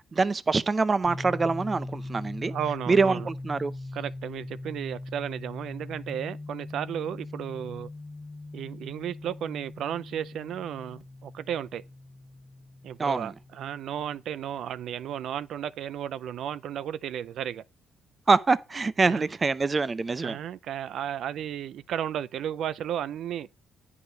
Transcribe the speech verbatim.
దాన్ని స్పష్టంగా మనం మాట్లాడగలమని అనుకుంటున్నానండి. అవునవును. అవును. మీరేమనుకుంటున్నారు? కరెక్టే. మీరు చెప్పింది అక్షరాల నిజము. ఎందుకంటే కొన్ని సార్లు ఇప్పుడు ఇం ఇంగ్లీష్‌లో కొన్ని ప్రొనౌన్సియేషన్ ఒకటే ఉంటాయి. ఇప్పుడు అవునండి. ఆహ్, నో అంటే no and NO no అంటుండక NOW no అంటుండా కూడా తెలియదు సరిగ్గా. ఆ! నిజమేనండి. ఆ! నిజమే. క ఆహ్, అది ఇక్కడ ఉండదు. తెలుగు భాషలో అన్నీ